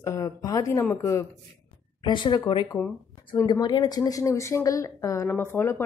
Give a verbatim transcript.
பாதி நமக்கு ப்ரெஷரை குறைக்கும். ஸோ இந்த மாதிரியான சின்ன சின்ன விஷயங்கள் நம்ம ஃபாலோ